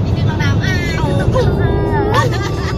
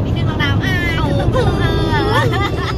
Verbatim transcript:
đi cái con nào.